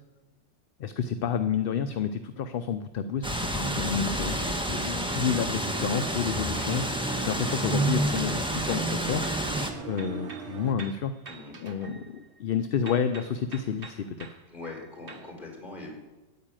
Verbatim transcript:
Est-ce que c'est pas, mine de rien, si on mettait toutes leurs chansons bout à bout, est-ce qu'il y a des différences ou l'évolution? J'ai l'impression qu'aujourd'hui, il y a euh, moins, bien sûr. On il y a une espèce ouais, la société s'est lissée peut-être. Ouais, com complètement et